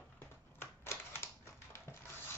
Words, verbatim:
(no speech)